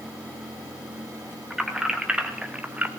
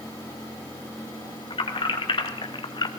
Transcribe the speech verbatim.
(no speech)